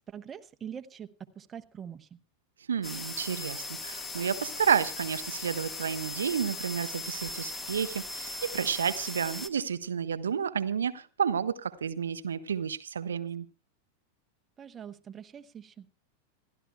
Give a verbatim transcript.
прогресс и легче отпускать промахи. Хм, интересно. Ну, я постараюсь, конечно, следовать своим идеям, например, записывать успехи, не прощать себя. Ну, действительно, я думаю, они мне помогут как-то изменить мои привычки со временем. Пожалуйста, обращайся еще.